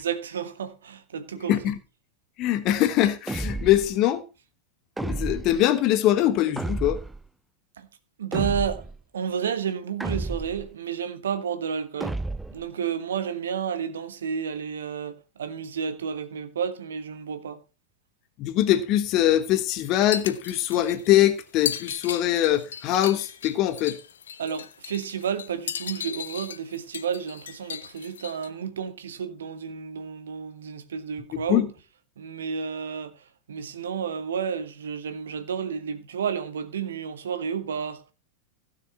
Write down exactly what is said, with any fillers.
Exactement. T'as tout compris. Mais sinon, c'est- t'aimes bien un peu les soirées ou pas du tout, toi? Bah, en vrai, j'aime beaucoup les soirées, mais j'aime pas boire de l'alcool. Donc, euh, moi, j'aime bien aller danser, aller euh, amuser à tout avec mes potes, mais je ne bois pas. Du coup, t'es plus euh, festival, t'es plus soirée tech, t'es plus soirée euh, house, t'es quoi en fait? Alors, festival, pas du tout. J'ai horreur des festivals. J'ai l'impression d'être juste un mouton qui saute dans une, dans, dans une espèce de C'est cool. crowd. Mais, euh, mais sinon, euh, ouais, je- j'aime, j'adore les, les- tu vois, aller en boîte de nuit, en soirée, au bar.